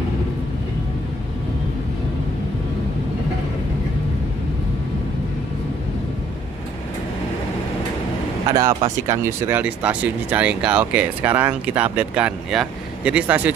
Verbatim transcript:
Ada apa sih Kang Yusriel di stasiun Cicalengka? Oke, sekarang kita updatekan ya. Jadi stasiun